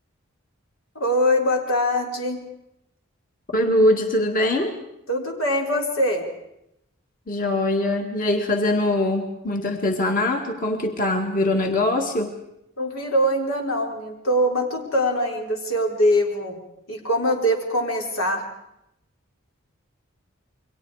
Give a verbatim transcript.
Oi, boa tarde. Oi, Lude, tudo bem? Tudo bem, e você? Joia. E aí, fazendo muito artesanato? Como que tá? Virou negócio? Não virou ainda não, menino. Tô matutando ainda se eu devo e como eu devo começar.